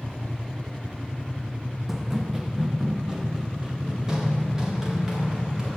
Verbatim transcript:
(no speech)